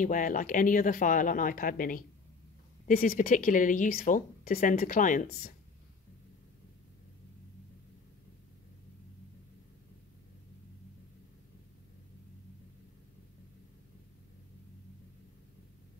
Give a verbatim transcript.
anywhere like any other file on iPad mini. This is particularly useful to send to clients.